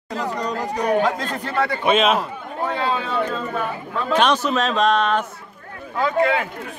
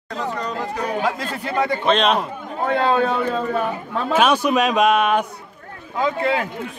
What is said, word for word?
Let's go, let's go. But this is him at the corner. Oh yeah. Oh yeah, oh yeah, oh yeah, oh yeah. Council members. Okay.